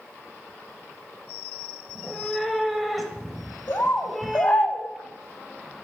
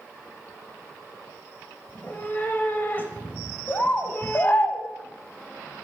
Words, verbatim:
(no speech)